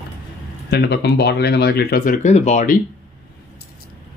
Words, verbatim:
ரெண்டு பக்கம் பார்டர்ல இந்த மாதிரி கிளிட்டர்ஸ் இருக்குது. இது பாடி.